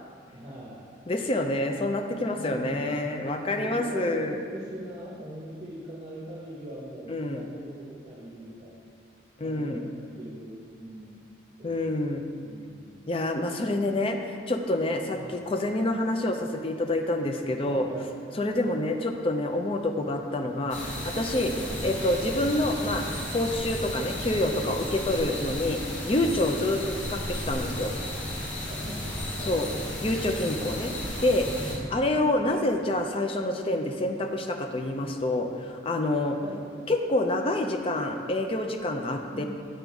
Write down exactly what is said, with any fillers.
ですよね。そうなってきますよね。わかります。うん、うん、うん。いやー、まあそれでね、ちょっとね、さっき小銭の話をさせていただいたんですけど、それでもね、ちょっとね、思うとこがあったのが、私、えっと、自分の、まあ、報酬とかね、給与とかを受け取るのに、ゆうちょをずっと使ってきたんですよ。そう、ゆうちょ銀行ね。で、あれをなぜじゃあ最初の時点で選択したかと言いますと、あの、結構長い時間、営業時間があって、